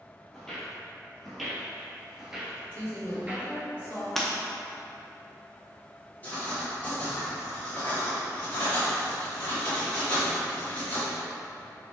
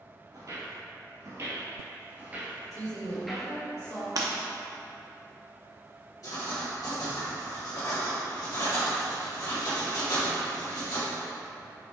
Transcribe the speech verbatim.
Desenvolvimento solo.